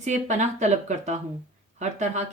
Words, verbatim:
से पनाह तलब करता हूँ। हर तरह